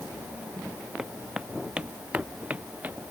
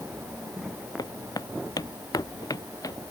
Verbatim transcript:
(no speech)